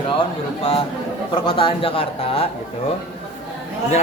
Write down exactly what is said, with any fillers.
background berupa perkotaan Jakarta gitu.